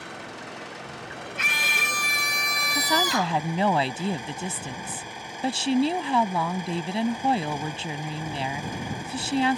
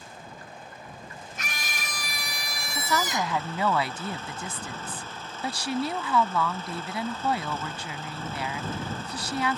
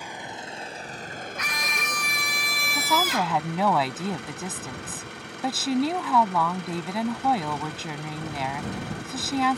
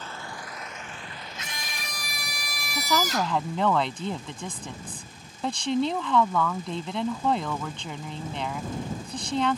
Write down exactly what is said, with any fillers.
Cassandra had no idea of the distance, but she knew how long David and Hoyle were journeying there, so she answered